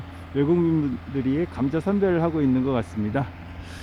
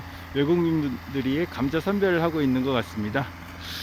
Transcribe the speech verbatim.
외국인들이 감자 선별을 하고 있는 것 같습니다.